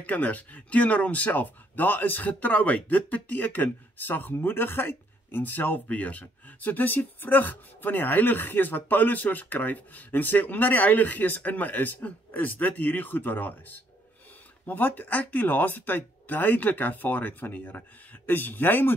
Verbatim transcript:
kinders, teenoor homself. Daar is getrouheid. Dit beteken sagmoedigheid en selfbeheersing. So dis die vrug van die Heilige Gees wat Paulus so skryf en sê, omdat die Heilige Gees in my is, is dit hierdie goed wat daar is. Maar wat ek die laaste tyd duidelik ervaar het van die Here, is jy moet